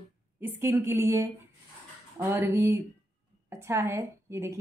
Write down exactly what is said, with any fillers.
Skin के लिए और भी अच्छा है। ये देखिए।